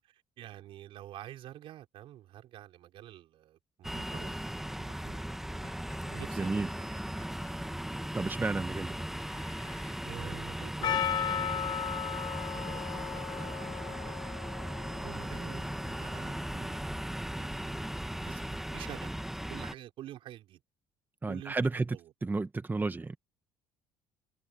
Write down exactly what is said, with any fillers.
يعني لو عايز أرجع تمام، هارجع لمجال ال الكمبيوتر نفسي جميل. أدخله. طب اشمعنى المجال ده؟ آآ هاقول لك. في شغف، كل حاجة كل يوم حاجة جديدة، آه، كل أنت يوم في حابب حتة تطوّر. التكنو التكنولوجيا يعني.